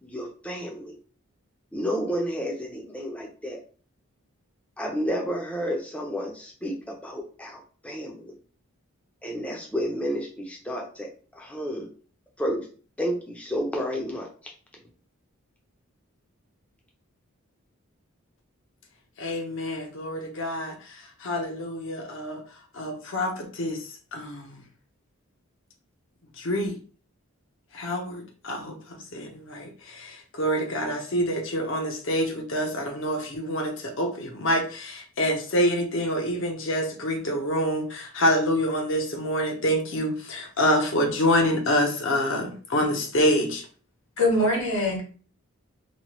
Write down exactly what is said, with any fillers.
your family. No one has anything like that. I've never heard someone speak about our family. And that's where ministry starts at home first. Thank you so very much. Amen. Glory to God. Hallelujah. Uh, uh, prophetess um, Dree Howard. I hope I'm saying it right. Glory to God. I see that you're on the stage with us. I don't know if you wanted to open your mic and say anything or even just greet the room. Hallelujah on this morning. Thank you uh, for joining us uh, on the stage. Good morning.